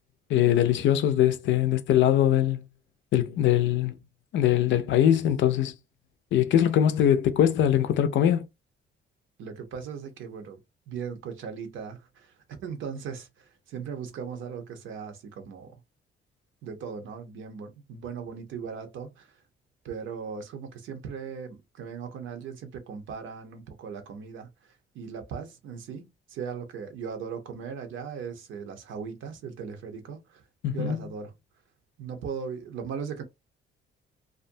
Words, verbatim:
eh, deliciosos de este, de este lado del, del, del, del- del país. Entonces, eh, ¿qué es lo que más te, te cuesta al encontrar comida? Lo que pasa es de que, bueno, bien cochalita, entonces siempre buscamos algo que sea así como de todo, ¿no? Bien bu- bueno, bonito y barato, pero es como que siempre que vengo con alguien, siempre comparan un poco la comida y La Paz en sí. Si hay algo que yo adoro comer allá es eh, las jawitas del teleférico, yo Ujú. las adoro. No puedo, vi- lo malo es de que